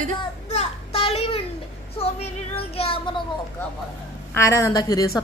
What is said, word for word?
ആരാ എന്താ കീറിയത്?